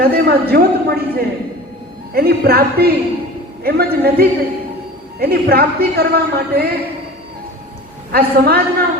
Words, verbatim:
હૃદયમાં જ્યોત મળી છે, એની પ્રાપ્તિ એમ જ નથી થઈ. એની પ્રાપ્તિ કરવા માટે આ સમાજના